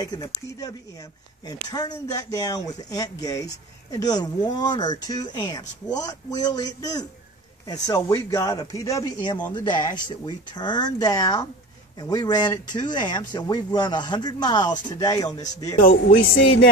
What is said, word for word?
taking the P W M and turning that down with the amp gauge and doing one or two amps. What will it do? And so we've got a P W M on the dash that we turned down, and we ran it two amps, and we've run one hundred miles today on this vehicle. So we see now